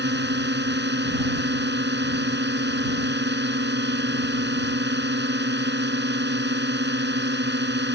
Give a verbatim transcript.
(no speech)